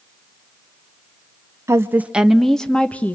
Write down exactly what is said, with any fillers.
Has this enemy to my peace